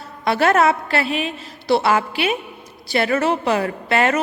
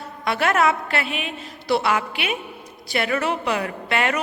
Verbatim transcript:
अगर आप कहें तो आपके चरणों पर, पैरों